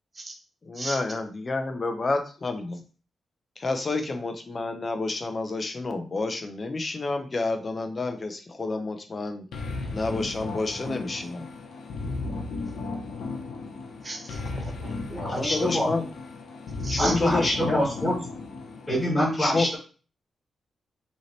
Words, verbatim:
نه دیگه این به بعد همینه. کسایی که مطمئن نباشم ازشونو باشون نمیشینم، گرداننده هم کسی که خودم مطمئن نباشم باشه نمیشینم. هشتا با من تو هشتا پاسپورت ببین من تو هشتا